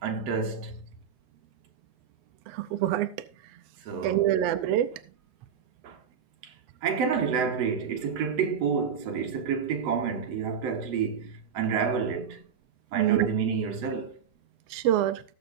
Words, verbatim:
untouched. What? Can you So elaborate? I cannot elaborate. It's a cryptic pose. Sorry, it's a cryptic comment. You have to actually unravel it, find Hmm. out the meaning yourself. Sure.